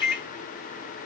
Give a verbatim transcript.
(no speech)